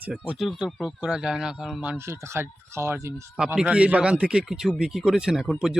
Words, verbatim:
আচ্ছা, অতিরিক্ত প্রয়োগ করা যায় না, কারণ মানুষের খাওয়ার জিনিস। আপনি কি এই বাগান থেকে কিছু বিক্রি করেছেন এখন পর্যন্ত?